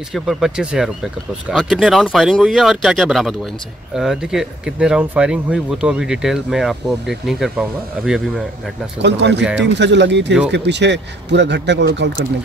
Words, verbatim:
इसके ऊपर पच्चीस हजार रुपये का पुरस्कार। और कितने राउंड फायरिंग हुई है और क्या क्या बरामद हुआ इनसे? देखिए कितने राउंड फायरिंग हुई वो तो अभी डिटेल में आपको अपडेट नहीं कर पाऊंगा। अभी अभी मैं घटना स्थल पर भी आया हूं। टीम से जो लगी थी उसके पीछे पूरा घटना को वर्कआउट करने